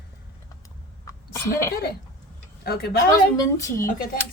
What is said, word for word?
Smell it. Okay, bye. It smells minty. Okay, thanks.